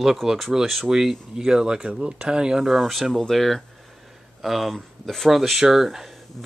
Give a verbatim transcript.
look looks really sweet. You got like a little tiny Under Armour symbol there. Um, the front of the shirt,